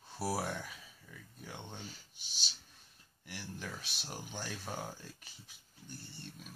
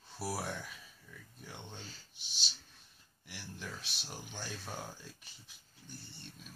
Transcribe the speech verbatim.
coagulants in their saliva. It keeps bleeding.